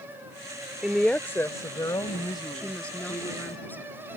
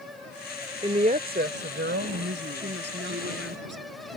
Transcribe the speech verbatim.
In the excess of their own misery.